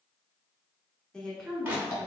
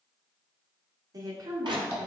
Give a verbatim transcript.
Yeter mi sence?